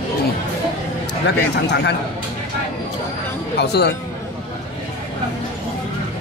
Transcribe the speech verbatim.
嗯，那可以尝尝看，好吃的。